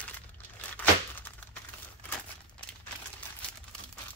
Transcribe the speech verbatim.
(no speech)